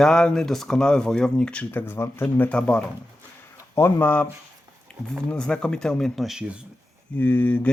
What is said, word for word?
Idealny, doskonały wojownik, czyli tak zwany ten metabaron. On ma znakomite umiejętności. Jest